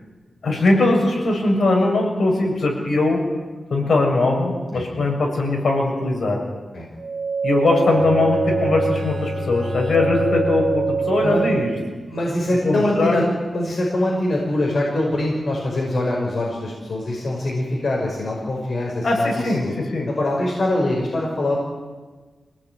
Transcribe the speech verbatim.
Acho que nem todas as pessoas que estão no telemóvel estão assim, por exemplo, eu estou no telemóvel, mas também pode ser a minha forma de utilizar. E eu gosto de estar no telemóvel e ter conversas com outras pessoas. Às vezes, às vezes até estou com outra pessoa, olha, olha isto. Mas isso é Vou tão mostrar. antina mas isso é tão antinatura, já que aquele brinco que nós fazemos a olhar nos olhos das pessoas, isso é um significado, é sinal de confiança, é Ah, sinal sim, disso sim, tudo. sim, sim. Agora, alguém estar a ler e estar a falar